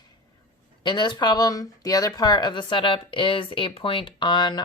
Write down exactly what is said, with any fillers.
In this problem, the other part of the setup is a point on